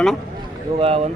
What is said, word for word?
ಅಣ್ಣ ಇವಾಗ ಒಂದು